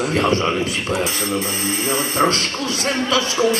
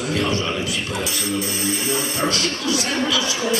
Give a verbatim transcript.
Já žádným případem jsem neměl, trošku jsem to zkoušel.